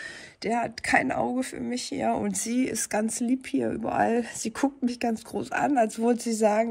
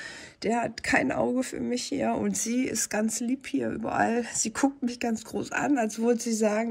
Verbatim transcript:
Der hat kein Auge für mich hier und sie ist ganz lieb hier überall. Sie guckt mich ganz groß an, als wollte sie sagen,